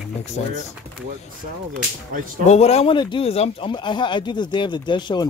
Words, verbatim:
Makes sense. Where, what sounds like I start well, what I want to do is I'm, I'm I, ha I do this Day of the Dead show in